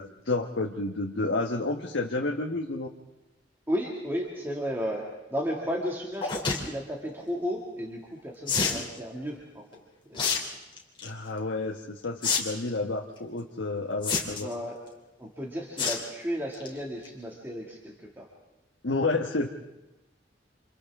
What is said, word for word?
J'adore quoi, de, de, de A à Z. En plus, il y a Jamel Debbouze dedans. Oui, oui, c'est vrai. Ouais. Non, mais le problème de celui-là, c'est qu'il a tapé trop haut et du coup, personne ne va faire mieux. Ah ouais, c'est ça, c'est qu'il a mis la barre trop haute euh, avant ça. On peut dire qu'il a tué la saga des films Astérix quelque part. Ouais, c'est.